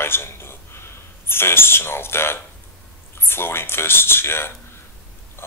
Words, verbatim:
and the fists and all of that, floating fists, yeah.